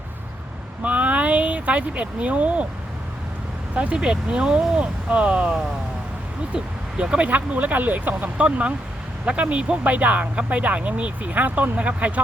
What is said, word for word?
ไม้ไซส์สิบเอ็ดนิ้วไซส์สิบเอ็ดนิ้วเอ่อรู้สึกเดี๋ยวก็ไปทักดูแล้วกันเหลืออีกสองสามต้นมั้งแล้วก็มีพวกใบด่างครับใบด่างยังมีอีกสี่ห้าต้นนะครับใครชอบ